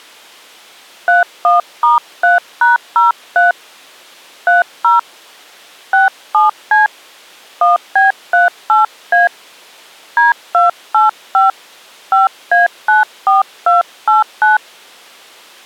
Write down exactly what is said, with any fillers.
(no speech)